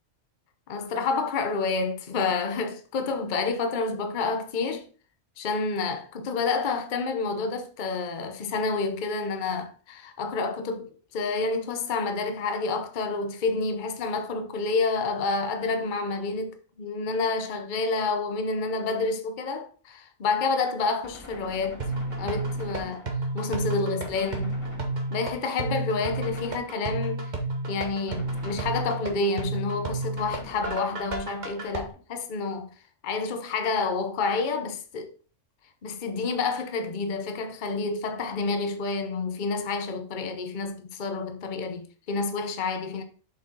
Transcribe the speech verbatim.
انا الصراحه بقرا روايات، فالكتب بقالي فتره مش بقراها كتير، عشان كنت بدات اهتم بالموضوع ده في في ثانوي وكده، ان انا اقرا كتب ت- يعني توسع مدارك عقلي اكتر وتفيدني، بحيث لما ادخل الكليه ابقى قادره اجمع ما بين ان انا شغاله وبين ان انا بدرس وكده. بعد كده بدات بقى اخش في الروايات. قريت موسم صيد الغزلان. بقيت احب الروايات اللي فيها كلام، يعني مش حاجة تقليدية، مش ان هو قصة واحد حب واحدة ومش عارفة ايه كده، لا، حاسس انه عايزة اشوف حاجة واقعية، بس بس تديني بقى فكرة جديدة، فكرة تخليه تفتح دماغي شوية، انه في ناس عايشة بالطريقة دي، في ناس بتتصرف بالطريقة دي، في ناس وحشة عادي، في ناس